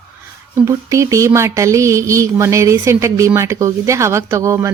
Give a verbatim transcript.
ಬುಟ್ಟಿ D mart ಅಲ್ಲಿ ಈಗ ಮೊನ್ನೆ ರೀಸೆಂಟ್ ಆಗಿ ಡಿ ಮಾರ್ಟ್ಗೆ ಹೋಗಿದ್ದೆ, ಅವಾಗ ತಗೊಂಬಂದ